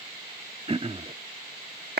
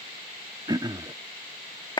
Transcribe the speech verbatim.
(no speech)